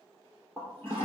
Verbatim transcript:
(no speech)